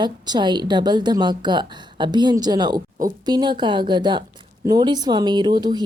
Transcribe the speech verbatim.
Black ಚಾಯ್, double dhamaka, ಅಭಿಯಂಜನ, ಉಪ್ಪಿನ ಕಾಗದ. ನೋಡಿ ಸ್ವಾಮಿ, ಇರೋದು